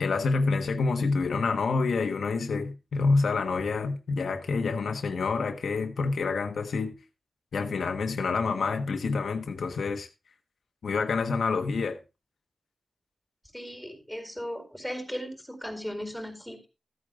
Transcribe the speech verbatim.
él hace referencia como si tuviera una novia y uno dice, o sea, la novia ya que, ya es una señora, ¿qué? ¿Por qué la canta así? Y al final menciona a la mamá explícitamente, entonces, muy bacana esa analogía. Sí, eso, o sea, es que él- sus canciones son así.